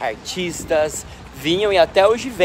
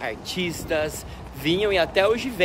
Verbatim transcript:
Artistas vinham e até hoje vêm